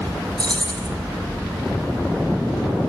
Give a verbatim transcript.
(no speech)